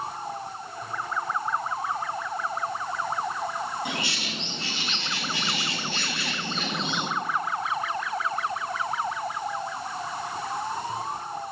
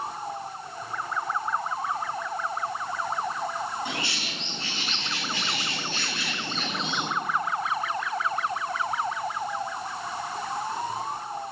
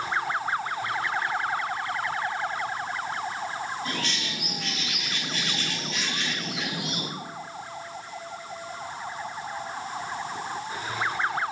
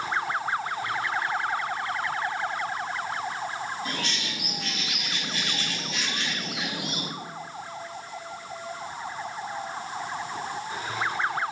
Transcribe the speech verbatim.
(no speech)